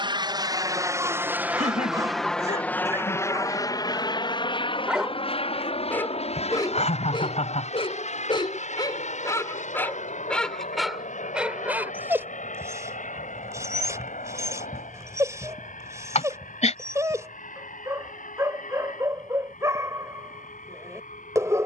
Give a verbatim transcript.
(no speech)